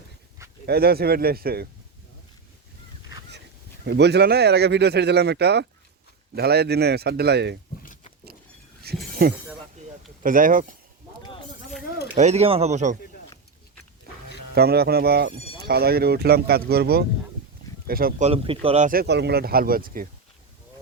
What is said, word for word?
এই দেখো সিমেন্ট এসছে, বলছিলাম না এর আগে ভিডিও ছেড়েছিলাম একটা ঢালাইয়ের দিনে সাত ঢালাইয়ে। তো যাই হোক এইদিকে মাখাবো সব। তো আমরা এখন আবার খাওয়া দাওয়া করে উঠলাম, কাজ করবো। এসব কলম ফিট করা আছে, কলমগুলো ঢালবো আজকে।